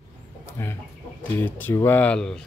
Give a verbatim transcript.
Nah, dijual.